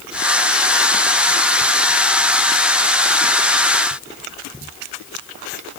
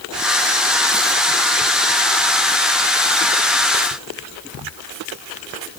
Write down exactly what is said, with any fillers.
(no speech)